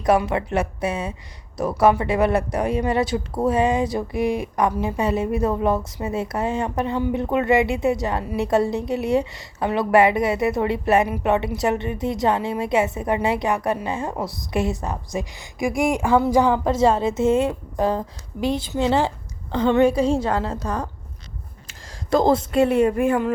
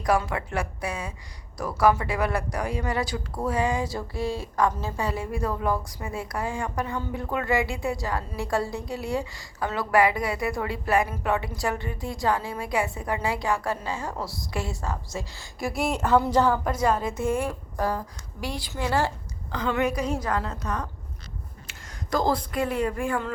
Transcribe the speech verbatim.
Comfort लगते हैं, तो कंफर्टेबल लगता है। और ये मेरा छुटकू है जो कि आपने पहले भी दो व्लॉग्स में देखा है। यहाँ पर हम बिल्कुल रेडी थे जान निकलने के लिए, हम लोग बैठ गए थे, थोड़ी प्लानिंग प्लॉटिंग चल रही थी जाने में, कैसे करना है क्या करना है उसके हिसाब से। क्योंकि हम जहाँ पर जा रहे थे बीच में ना हमें कहीं जाना था, तो उसके लिए भी हम